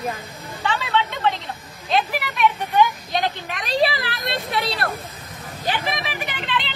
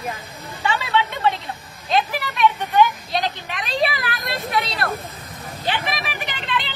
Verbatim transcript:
தமிழ் மட்டும் படிக்கணும். எத்தனை பேருக்கு எனக்கு நிறைய லாங்குவேஜ் தெரியணும்? எத்தனை பேருக்கு எனக்கு நிறைய